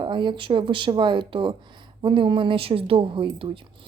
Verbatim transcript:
А якщо я вишиваю, то вони у мене щось довго йдуть.